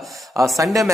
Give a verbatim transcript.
Sunday